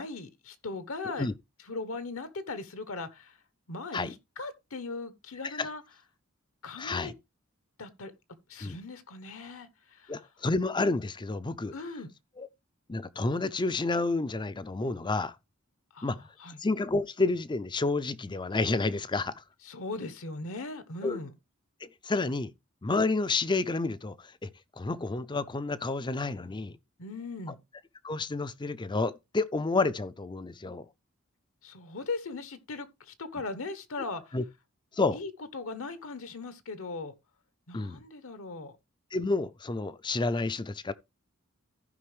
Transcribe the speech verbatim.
い人がうん。風呂場になってたりするから、まあ、はい。いっかっていう気軽な考えはい。だったり、あ、うん。するんですかね。いや、それもあるんですけど、僕、うん。なんか友達失うんじゃないかと思うのが、ま、あ、はい。人格をしてる時点で正直ではないじゃないですか。そうですよね。うん。うん。え、さらに、周りの知り合いから見ると、え、この子ほんとはこんな顔じゃないのに、うこんん。なに加工して載せてるけどって思われちゃうと思うんですよ。そうですよね、知ってる人からね、したら、うん。そいいことがない感じしますけど、う。うん。なんでだろう。でも、その知らない人たちが